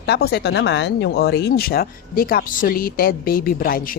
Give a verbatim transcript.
Tapos ito naman, yung orange, decapsulated baby branch.